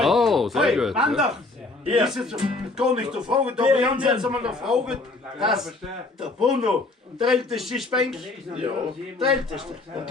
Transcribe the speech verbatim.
Oh, sehr gut. Männer, hier ist es gar nicht zu fragen, da wir haben jetzt einmal gefragt, dass der Bruno, der älteste Spenk, der älteste.